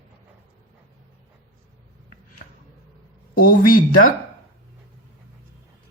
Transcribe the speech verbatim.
oviduct